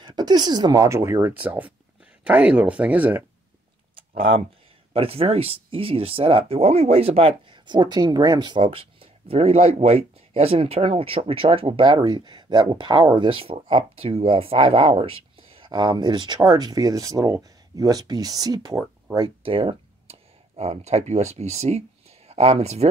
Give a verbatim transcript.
But this is the module here itself. Tiny little thing, isn't it? Um, but it's very easy to set up. It only weighs about fourteen grams, folks. Very lightweight. It has an internal rechargeable battery that will power this for up to uh, five hours. Um, it is charged via this little U S B C port right there. Um, type U S B C. Um, it's very